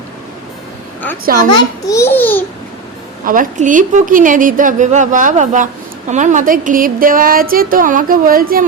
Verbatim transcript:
Chowmein আবার ক্লিপও কিনে দিতে হবে। বাবা বাবা আমার মাথায় ক্লিপ দেওয়া আছে তো আমাকে বলছে